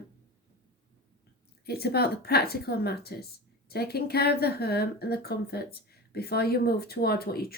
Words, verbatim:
It's about the practical matters, taking care of the home and the comforts before you move towards what you